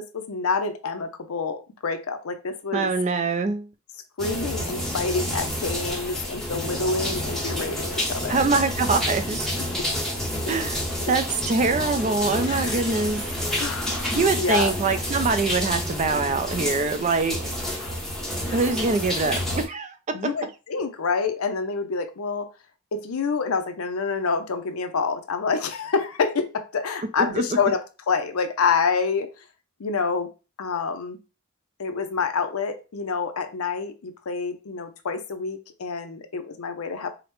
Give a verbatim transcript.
This was not an amicable breakup, like, this Oh, was no. screaming and fighting at games and belittling and berating each other. Oh my gosh. That's terrible, oh my goodness. You would Yeah. think, like, somebody would have to bow out here, like, who's gonna give it up? You would think, right? And then they would be like, "Well, if you" and I was like, "No, no, no, no, don't get me involved." I'm like, "You have to I'm just showing up to play." Like, I you know, um, it was my outlet, you know, at night, you played, you know, twice a week, and it was my way to have